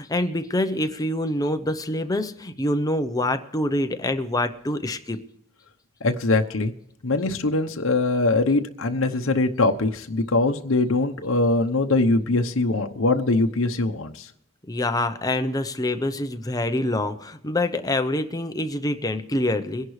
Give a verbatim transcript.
And because if you know the syllabus, you know what to read and what to skip. Exactly. Many students uh, read unnecessary topics because they don't uh, know the U P S C want, what the U P S C wants. Yeah, and the syllabus is very long, but everything is written clearly.